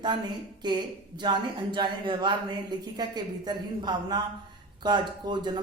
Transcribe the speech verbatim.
ने के जाने अनजाने व्यवहार ने लेखिका के भीतर हीन भावना का को जन्म